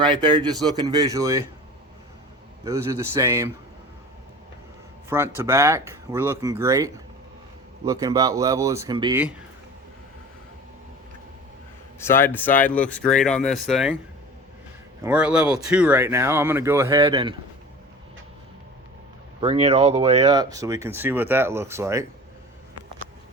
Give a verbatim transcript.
Right there, just looking visually, those are the same. Front to back, we're looking great. Looking about level as can be. Side to side looks great on this thing. And we're at level two right now. I'm gonna go ahead and bring it all the way up so we can see what that looks like.